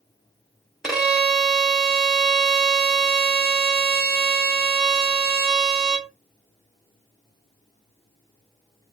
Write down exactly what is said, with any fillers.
(no speech)